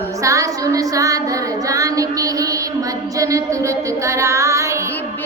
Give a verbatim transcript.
सासुन सादर जानकी मज्जन तुरत कराए।